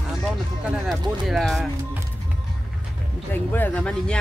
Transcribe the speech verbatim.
ambao unatokana na bonde la Mtangibora zamani.